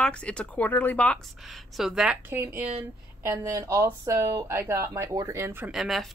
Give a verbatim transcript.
box. It's a quarterly box, so that came in. And then also I got my order in from M F